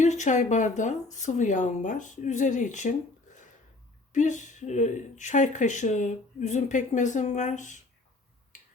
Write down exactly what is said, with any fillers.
bir çay bardağı sıvı yağım var. Üzeri için bir çay kaşığı üzüm pekmezim var.